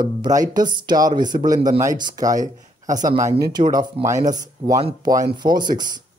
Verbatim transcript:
The brightest star visible in the night sky has a magnitude of minus one point four six.